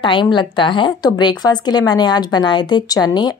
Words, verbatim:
Time लगता है। तो ब्रेकफास्ट के लिए मैंने आज बनाए थे चने